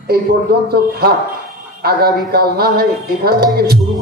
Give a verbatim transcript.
এই পর্যন্ত থাক, আগামীকাল না হয় এখান থেকে শুরু